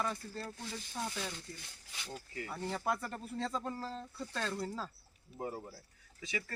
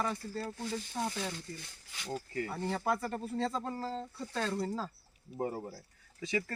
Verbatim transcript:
असतील त्यावर कुंड्याची सहा तयार होतील. ओके. आणि ह्या पाच आटापासून ह्याचा पण खत तयार होईल ना. बरोबर आहे. तर शेतकरी